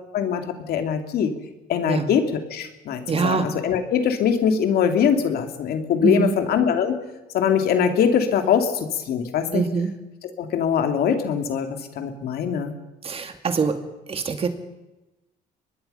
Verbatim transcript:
vorhin gemeint habe mit der Energie, Ja. energetisch nein zu sagen. Also, Ja. energetisch mich nicht involvieren zu lassen in Probleme Mhm. von anderen, sondern mich energetisch da rauszuziehen. Ich weiß nicht, Mhm. wie ich das noch genauer erläutern soll, was ich damit meine. Also, ich denke